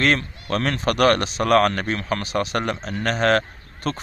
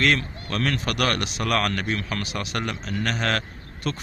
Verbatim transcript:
ومن فضائل الصلاة على النبي محمد صلى الله عليه وسلم أنها